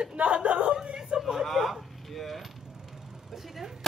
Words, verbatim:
Nah, no, he's somebody. Uh-huh. Yeah. What's she do?